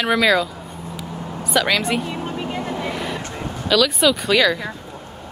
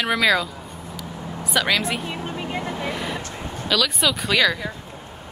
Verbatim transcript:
And Ramiro. What's up, Ramsey? It looks so clear.